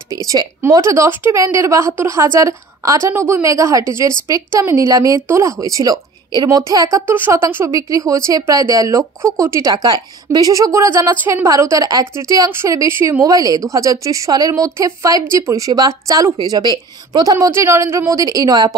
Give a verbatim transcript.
পেয়েছে। মোট দশটি ব্যান্ডের বাহাত্তর হাজার আটানব্বই মেগাহার্টিজের স্পেকট্রাম নিলামে তোলা হয়েছিল। এর মধ্যে একাত্তর শতাংশ বিক্রি হয়েছে প্রায় দেড় লক্ষ কোটি টাকায়। বিশেষজ্ঞরা জানাচ্ছেন, ভারতের এক তৃতীয়াংশের বেশি মোবাইলে দু হাজার ত্রিশ সালের মধ্যে ফাইভ জি পরিষেবা চালু হয়ে যাবে। প্রধানমন্ত্রী নরেন্দ্র মোদীর এই নয়া